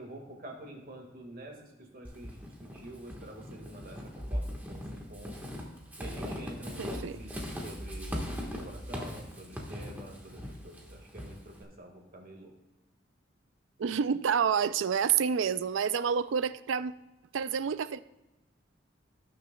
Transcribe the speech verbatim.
Eu vou focar por enquanto nessas questões que a gente discutiu, vou esperar vocês mandarem propostas para vocês pontos. E a gente entra sobre decoração, sobre tema, sobre essas coisas. Acho que é muito para pensar, eu vou ficar meio louco. Tá ótimo, é assim mesmo, mas é uma loucura que para trazer muita felicidade